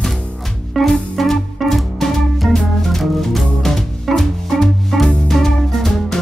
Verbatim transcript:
(no speech)